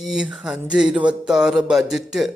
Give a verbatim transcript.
ഈ അഞ്ച് ഇരുപത്തി ആറ് ബജറ്റ്